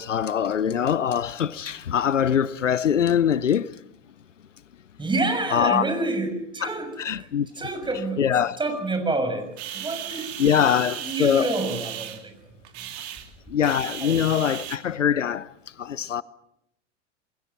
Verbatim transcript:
Talk about, you know, uh, about your president, Najib. Yeah, Uh, really. Talk, talk, yeah, talk to me about it. What do yeah. you So, know about Bitcoin? yeah, you know, like I have heard that uh, Islam